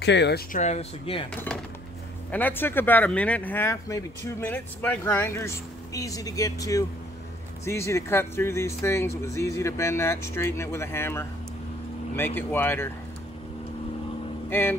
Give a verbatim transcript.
Okay, let's try this again. And that took about a minute and a half, maybe two minutes. My grinder's easy to get to. It's easy to cut through these things. It was easy to bend that, straighten it with a hammer, make it wider. And